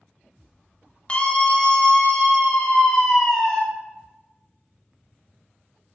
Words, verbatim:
(no speech)